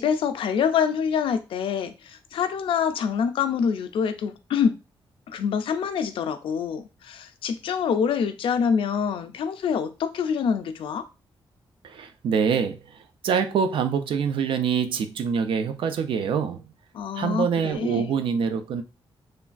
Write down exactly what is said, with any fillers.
집에서 반려견 훈련할 때 사료나 장난감으로 유도해도 금방 산만해지더라고. 집중을 오래 유지하려면 평소에 어떻게 훈련하는 게 좋아? 네, 짧고 반복적인 훈련이 집중력에 효과적이에요. 한 아, 번에 그래. 오 분 이내로 끝